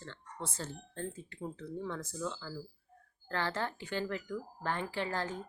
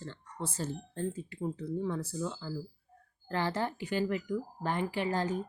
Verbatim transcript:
చెప్తున్నా ముసలి అని తిట్టుకుంటుంది మనసులో అను. రాధా టిఫిన్ పెట్టు, బ్యాంక్కి వెళ్ళాలి